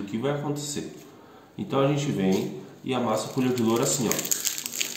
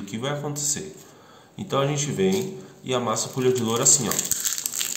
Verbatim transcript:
O que vai acontecer? Então a gente vem e amassa a colher de louro assim, ó.